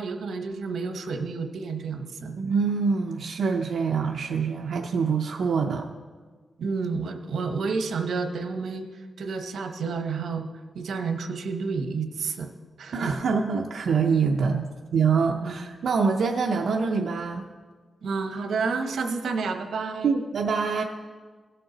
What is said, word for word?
有可能就是没有水、没有电这样子。嗯，是这样，是这样，还挺不错的。嗯，我我我也想着等我们这个夏季了，然后一家人出去露营一次。可以的，行，那我们今天先聊到这里吧。嗯，好的，下次再聊，拜拜。嗯，拜拜。